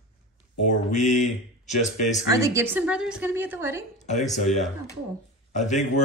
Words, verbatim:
or we just basically... Are the Gibson brothers going to be at the wedding? I think so, yeah. Oh, cool. I think we're